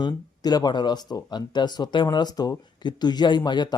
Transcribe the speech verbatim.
म्हणून तिला पाठवला असतो आणि त्या स्वतः म्हणाला असतो की तुझी आई माझ्या